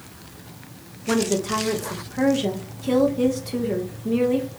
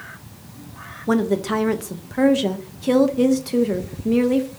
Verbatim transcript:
One of the tyrants of Persia killed his tutor merely